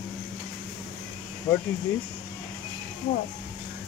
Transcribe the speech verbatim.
What is this? What?